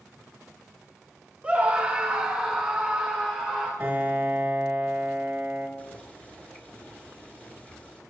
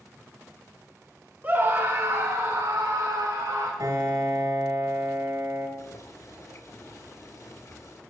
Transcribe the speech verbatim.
(no speech)